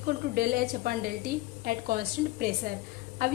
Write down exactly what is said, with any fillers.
equal to del H upon del T at constant pressure.